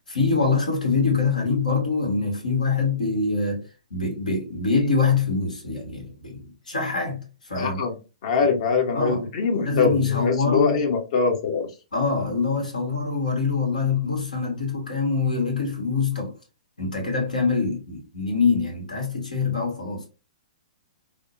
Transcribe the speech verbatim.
في والله شفت فيديو كده غريب برضو، ان في واحد بي بي بي بيدي واحد فلوس يعني، بي- شحات ف اه عارف عارف انا عارف. اه اي لازم محتوى تحس اللي هو اي يصوروا. محتوى خلاص. اه اللي هو يصوروا ويوريله والله بص انا اديته كام ويوريك الفلوس. طب انت كده بتعمل لمين يعني؟ انت عايز تتشهر بقى وخلاص.